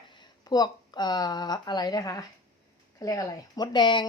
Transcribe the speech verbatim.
พวกเอ่ออะไรนะคะเขาเรียกอะไรมดแดง